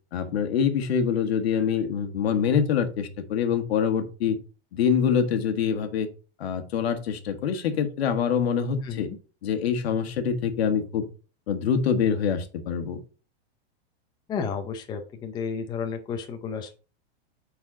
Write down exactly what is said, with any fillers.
আপনার এই বিষয়গুলো যদি আমি উম ম মেনে চলার চেষ্টা করি এবং পরবর্তী দিনগুলোতে যদি এভাবে আ চলার চেষ্টা করি, সেক্ষেত্রে আমারও মনে হচ্ছে হুম। যে এই সমস্যাটি থেকে আমি খুব আ দ্রুত বের হয়ে আসতে পারবো। হ্যাঁ, অবশ্যই আপনি কিন্তু এই ধরনের কৌশলগুলো আস